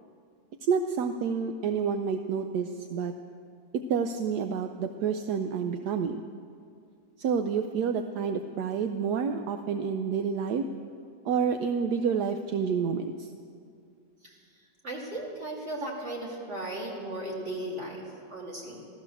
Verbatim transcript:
It's not something anyone might notice, but it tells me about the person I'm becoming. So, do you feel that kind of pride more often in daily life or in bigger life changing moments? I think I feel that kind of pride more in daily life, honestly.